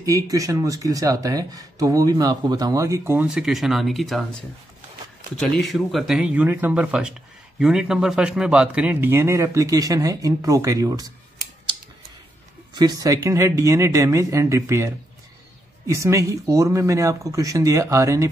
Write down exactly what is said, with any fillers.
एक क्वेश्चन मुश्किल से आता है तो वो भी मैं आपको बताऊंगा कि कौन से क्वेश्चन आने की चांस है। तो चलिए शुरू करते हैं। Unit number first unit number first में बात करें, डीएनए रेप्लिकेशन है इन प्रोकैरियोट्स। फिर सेकंड है डीएनए डैमेज एंड रिपेयर। इसमें ही और में मैंने आपको क्वेश्चन दिया है आरएनए